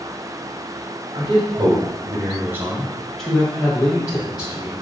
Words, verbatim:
I did hope, Mary went on, to have had Lady Tippins to meet.